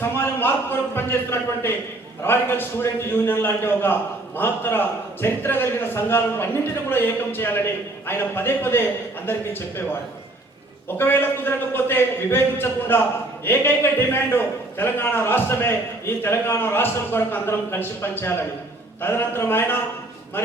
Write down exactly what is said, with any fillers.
సమాజం మార్పు కొరకు పనిచేస్తున్నటువంటి రాడికల్ స్టూడెంట్ యూనియన్ లాంటి ఒక మహత్తర చరిత్ర కలిగిన సంఘాలను అన్నింటినీ కూడా ఏకం చేయాలని ఆయన పదే పదే అందరికీ చెప్పేవాడు. ఒకవేళ కుదరకపోతే విభేదించకుండా ఏకైక డిమాండ్ తెలంగాణ రాష్ట్రమే, ఈ తెలంగాణ రాష్ట్రం కొరకు అందరం కలిసి పనిచేయాలని. తదనంతరం ఆయన